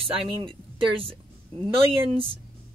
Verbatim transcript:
I mean, there's millions